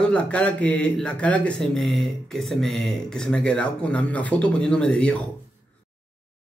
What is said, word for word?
La cara que, la cara que se me, que se me, que se me ha quedado con la misma foto poniéndome de viejo.